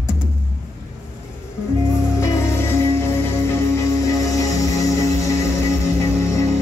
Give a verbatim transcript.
(no speech)